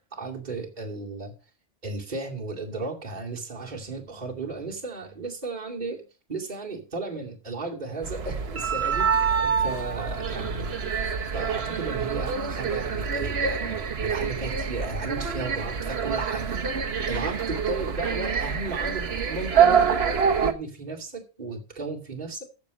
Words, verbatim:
عقد ال- الفهم والادراك. يعني انا لسه العشر سنين الاخر دول، انا لسه لسه عندي لسه يعني طالع من العقد هذا السنه دي. ف يعني فاعتقد ان هي حاجه يعني ايه، يعني الواحد كان كتير يعني عانيت فيها وضغطت فيها كل حاجه. العقد التالت بقى ده اهم عقد ممكن تبني فيه نفسك وتكون فيه نفسك.